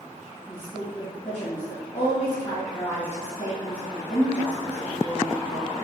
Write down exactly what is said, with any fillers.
Always characterized statements of injustice